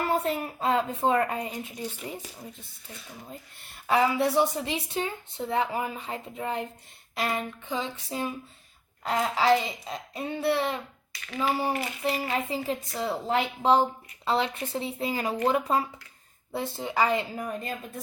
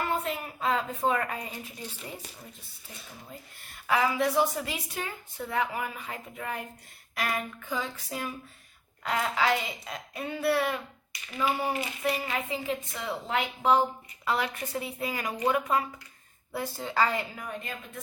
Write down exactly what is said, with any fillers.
One more thing uh, before I introduce these, let me just take them away. Um, there's also these two, so that one, Hyperdrive and Coaxium. Uh, I in the normal thing, I think it's a light bulb electricity thing and a water pump. Those two, I have no idea, but this